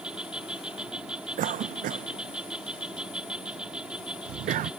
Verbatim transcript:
Yeah.